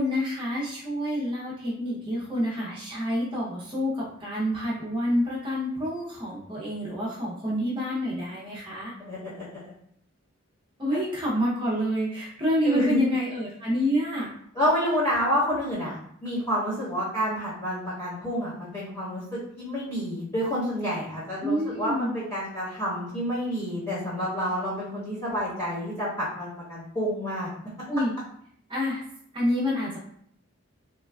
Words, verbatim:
คุณนะคะช่วยเล่าเทคนิคที่คุณน่ะค่ะใช้ต่อสู้กับการผัดวันประกันพรุ่งของตัวเองหรือว่าของคนที่บ้านหน่อยได้ไหมคะอุ๊ยขำมาก่อนเลยเรื่องนี้มันเป็นยังไงเอ่ยคะเนี่ยเราไม่รู้นะว่าคนอื่นอะมีความรู้สึกว่าการผลัดวันประกันพรุ่งอะมันเป็นความรู้สึกที่ไม่ดีโดยคนส่วนใหญ่อะจะอืรู้สึกว่ามมันเป็นการกระทำที่ไม่ดีแต่สำหรับเราเราเป็นคนที่สบายใจที่จะผลัดวันประกันพรุ่งมาก อุ๊ยอาสอันนี้มันอาจจะ